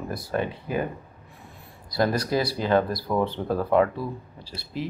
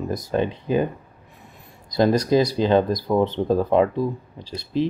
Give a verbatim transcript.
on this side here. So in this case we have this force because of R two, which is P,